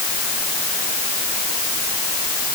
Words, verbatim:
(no speech)